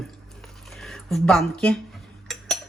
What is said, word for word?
в банки.